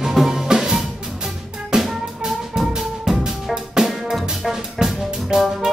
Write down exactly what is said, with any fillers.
(no speech)